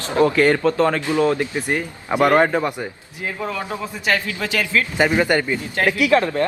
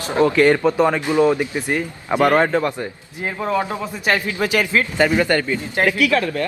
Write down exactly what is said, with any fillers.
ওকে, এরপর তো অনেকগুলো দেখতেছি, আবার ওয়ার্ডরোব আছে। জি, এরপর ওয়ার্ডরোব আছে চার ফিট বাই চার ফিট। চার ফিট বাই চার ফিট। এটা কি কাঠের ভাই?